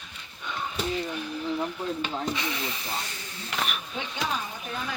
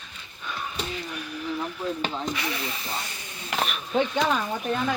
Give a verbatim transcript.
நம்ம போய் வாங்கி போச்சா போய் கேளாம் ஒட்ட ஏன்டா